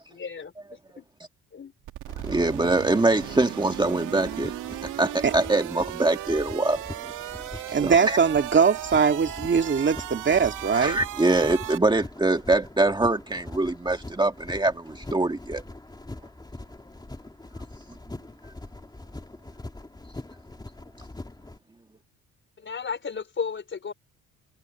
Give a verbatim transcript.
Yeah, but it made sense once I went back there. I, I hadn't walked back there in a while. And so. That's on the Gulf side, which usually looks the best, right? Yeah, it, but it uh, that that hurricane really messed it up, and they haven't restored it yet. Now I can look forward to going.